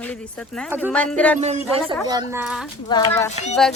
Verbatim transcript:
चांगली दिसत नाही मंदिरात सगळ्यांना वा वा बघ